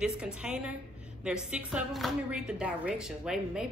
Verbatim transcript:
This container, there's six of them. Let me read the directions. Wait, maybe